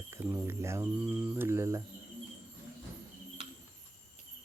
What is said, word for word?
ഒന്നുമില്ല ഒന്നുമില്ലല്ലോ.